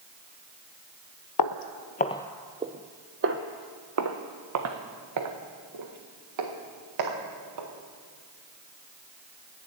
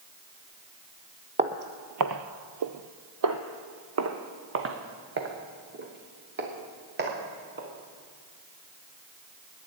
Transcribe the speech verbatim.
(no speech)